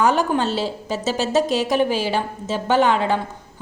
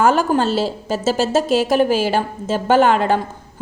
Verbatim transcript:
కాళ్ళకు మల్లె పెద్ద పెద్ద కేకలు వేయడం, దెబ్బలాడడం,